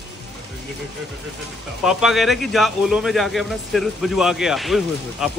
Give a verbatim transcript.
पापा कह रहे कि जा ओलो में जाके अपना सिर बजवा के आ। आपको